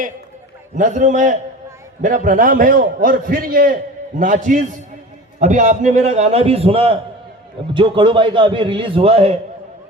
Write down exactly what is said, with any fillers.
नजरों में मेरा प्रणाम है। और फिर ये नाचीज, अभी आपने मेरा गाना भी सुना जो कड़ू भाई का अभी रिलीज हुआ है,